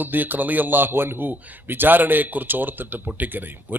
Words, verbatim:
സിദ്ദീഖ് റളിയല്ലാഹു അൻഹു വിചാരണയെക്കുറിച്ച് ഓർത്തിട്ട് പൊട്ടിക്കരയും.